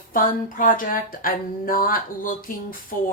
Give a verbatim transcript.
fun project. I'm not looking for